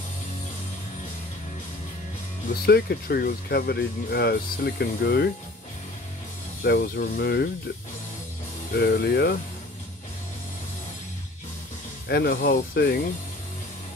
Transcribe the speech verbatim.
The circuitry was covered in uh, silicone goo that was removed earlier, and the whole thing